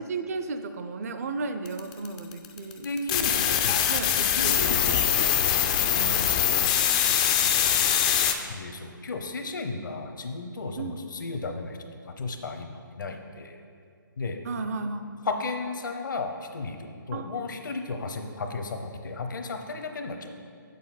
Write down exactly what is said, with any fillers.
写真研修とかもね、オンラインでやろうと思えばできる。できる。今日正社員が自分とその水曜ダメな人と課長しか今いないんで、で、派遣さんがひとりいるのと、もうひとり今日派遣さんが来て、派遣さんふたりだけになっちゃう。